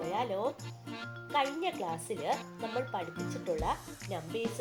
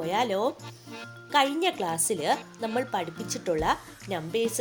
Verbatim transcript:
പോയാലോ? കഴിഞ്ഞ ക്ലാസ്സിൽ നമ്മൾ പഠിപ്പിച്ചിട്ടുള്ള നമ്പേഴ്സ്